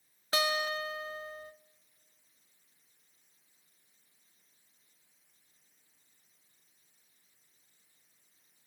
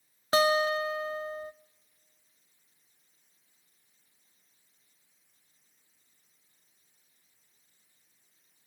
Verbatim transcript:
(no speech)